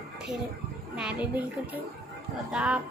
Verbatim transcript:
फिर मैं भी बिल्कुल ठीक और आप